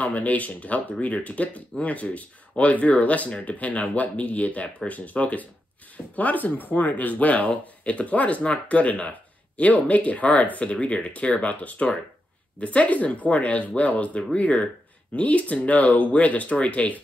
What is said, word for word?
combination to help the reader to get the answers, or the viewer or listener, depending on what media that person is focusing. Plot is important as well. If the plot is not good enough, it will make it hard for the reader to care about the story. The set is important as well, as the reader needs to know where the story takes